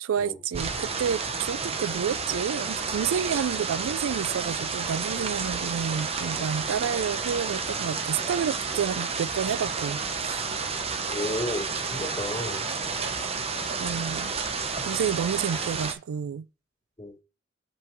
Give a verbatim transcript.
뭐 좋아했지. 그때 중학교 때 뭐였지? 아무튼 동생이 하는 게 남동생이 있어가지고 남동생이 하는 거는 좀 많이 따라하려고 했던 것 같아. 스타크래프트 한 몇 번 해봤고. 오, 신기하다. 음, 동생이 너무 재밌게 해가지고. 음.